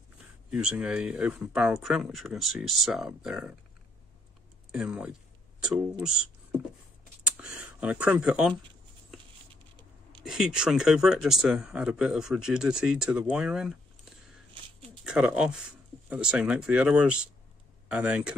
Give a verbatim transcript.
using a open barrel crimp, which I can see set up there in my tools. And I crimp it on, heat shrink over it just to add a bit of rigidity to the wiring, cut it off at the same length for the other ones, and then